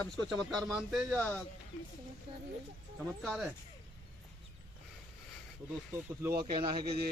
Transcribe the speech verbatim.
आप इसको चमत्कार मानते हैं या चमत्कार है? तो दोस्तों कुछ लोगों का कहना है कि